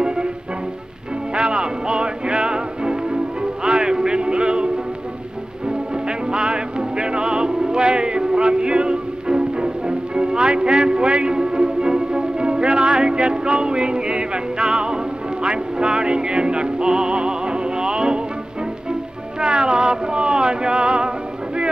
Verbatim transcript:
California, I've been blue since I've been away from you. I can't wait till I get going. Even now I'm starting in the call. Oh, California,